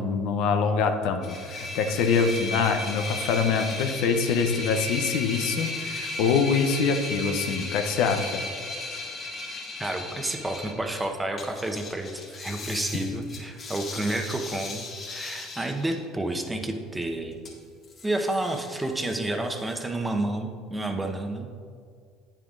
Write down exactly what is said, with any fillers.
não alongar tanto. O que é que seria o que? Ah, meu café da manhã perfeito seria se tivesse isso e isso, ou isso e aquilo, assim. O que é que você acha? Cara, o principal que não pode faltar é o cafezinho preto. Eu preciso, é o primeiro que eu como. Aí depois tem que ter... Eu ia falar umas frutinhas em geral, mas pelo menos tendo um mamão e uma banana.